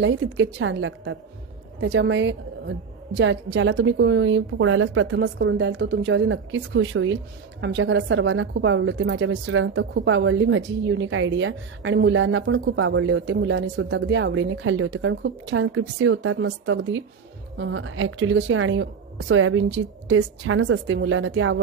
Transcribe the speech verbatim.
लाही तितकेच छान लागतात. त्याच्यामुळे ज्या ज्याला तुम्ही कोणी कोणाला प्रथमच करून द्याल तो तुमच्यावरती नक्कीच खुश होईल. आमच्या घरात सर्वांना खूप आवडले होते. माझ्या मिस्टरांना तर खूप आवडली माझी युनिक आयडिया आणि मुलांना पण खूप आवडले होते. मुलांनी सुद्धा अगदी आवडीने खाल्ले होते कारण खूप छान क्रिस्पी होतात मस्त अगदी ॲक्च्युली कशी आणि सोयाबीनची टेस्ट छानच असते. मुलांना ती आवड